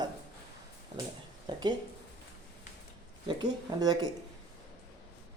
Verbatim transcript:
ചക്കി ചക്കി രണ്ട് ചക്കി